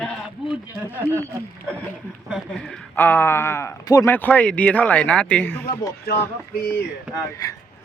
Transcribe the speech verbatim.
อ่าพูดไม่ค่อยดีเท่าไหร่นะติทุกระบบจอก็ฟรี